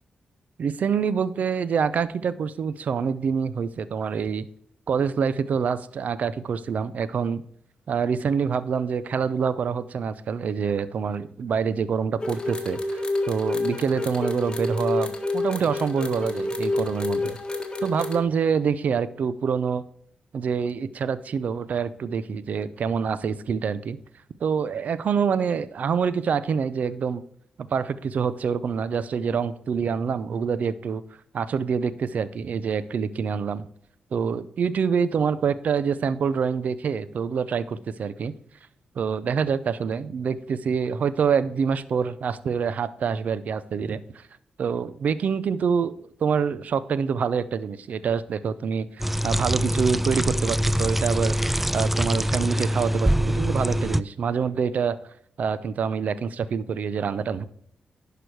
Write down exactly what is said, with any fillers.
Recently বলতে এই যে আঁকাআঁকিটা করছি বুঝছো, অনেক দিনই হয়েছে। তোমার এই কলেজ লাইফে তো লাস্ট আঁকাআঁকি করছিলাম। এখন রিসেন্টলি ভাবলাম যে খেলাধুলা করা হচ্ছে না আজকাল, এই যে তোমার বাইরে যে গরমটা পড়তেছে, তো বিকেলে তো মনে করো বের হওয়া মোটামুটি অসম্ভবই বলা যায় এই গরমের মধ্যে। তো ভাবলাম যে দেখি আর একটু পুরনো যে ইচ্ছাটা ছিল ওটা আর একটু দেখি যে কেমন আছে স্কিলটা আর কি। তো এখনো মানে আহামরি কিছু আঁকি নাই যে একদম পারফেক্ট কিছু হচ্ছে ওরকম না, জাস্ট এই যে রং তুলি আনলাম ওগুলা দিয়ে একটু আঁচড় দিয়ে দেখতেছি আর কি। এই যে অ্যাক্রিলিক কিনে আনলাম, তো ইউটিউবেই তোমার কয়েকটা এই যে স্যাম্পল ড্রয়িং দেখে তো ওগুলো ট্রাই করতেছি আর কি। তো দেখা যাক আসলে, দেখতেছি হয়তো এক দুই মাস পর আস্তে করে হাতটা আসবে আর কি আস্তে ধীরে। তো বেকিং কিন্তু তোমার শখটা কিন্তু ভালো একটা জিনিস। এটা দেখো তুমি আহ, ভালো কিছু তৈরি করতে পারছো, তো এটা আবার আহ, তোমার ফ্যামিলিকে খাওয়াতে পারছো, এটা কিন্তু ভালো একটা জিনিস। মাঝে মধ্যে এটা আহ, কিন্তু আমি ল্যাকিংসটা ফিল করি এই যে রান্না টান্না।